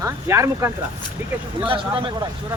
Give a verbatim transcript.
ಯಾರ ಮುಖಾಂತರ? D K Shivakumar